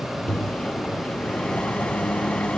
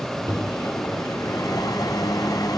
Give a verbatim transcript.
(no speech)